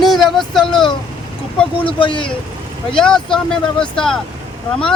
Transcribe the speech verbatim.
అన్ని వ్యవస్థలు కుప్పకూలిపోయి ప్రజాస్వామ్య వ్యవస్థ ప్రమా